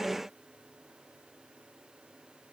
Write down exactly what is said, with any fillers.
(no speech)